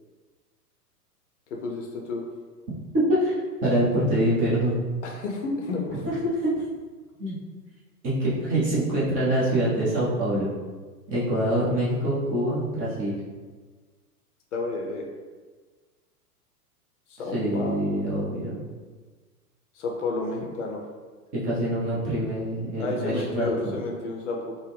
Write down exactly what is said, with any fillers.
¿Qué pusiste tú? Tarea por T V, perdón. No. ¿En qué país se encuentra la ciudad de Sao Paulo? Ecuador, México, Cuba, Brasil. Está breve. Sao Sí, Paulo. obvio. Sao Paulo mexicano. Que casi no me imprime el Ay, se me, claro que se hashtag. metió un sapo.